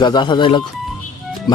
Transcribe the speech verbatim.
Gagasaday lang.